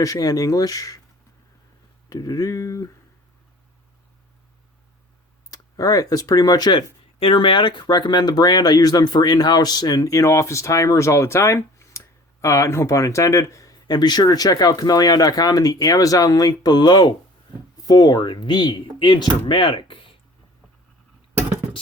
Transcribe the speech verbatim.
Spanish and English. Doo-doo-doo. All right, that's pretty much it. Intermatic, recommend the brand. I use them for in-house and in-office timers all the time. Uh, no pun intended. And be sure to check out Chameleon dot com and the Amazon link below for the Intermatic